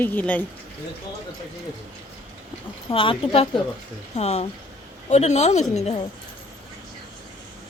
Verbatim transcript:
গিলাই হ্যাঁ আটু পাক হ্যাঁ ওটা নরম হয়েছে নি দেখো